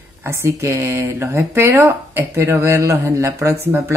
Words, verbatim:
Así que los espero, espero verlos en la próxima